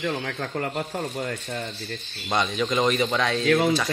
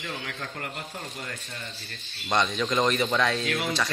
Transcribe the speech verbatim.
Yo lo mezclas con la pasta, lo puedes echar directo. Vale, yo que lo he oído por ahí, mucha gente